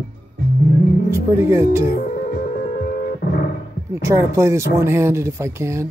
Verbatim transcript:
Looks pretty good too. I'm going to try to play this one-handed if I can.